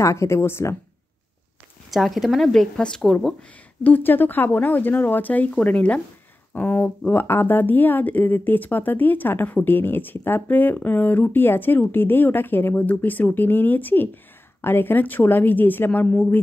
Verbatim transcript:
চা খেতে বসলাম। চা খেতে মানে ব্রেকফাস্ট করব। দুধ চা তো খাবো না, ওই জন্য র চাই করে নিলাম। আদা দিয়ে আর তেজপাতা দিয়ে চাটা ফুটিয়ে নিয়েছি। তারপরে রুটি আছে, রুটি দিয়েই ওটা খেয়ে নেবো। দু পিস রুটি নিয়ে নিয়েছি আর এখানে ছোলা ভিজিয়েছিলাম আর মুগ ভিজিয়ে